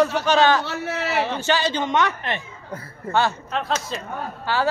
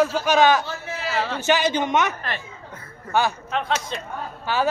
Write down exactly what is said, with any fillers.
الفقراء نساعدهم. ما ها الخشع هذا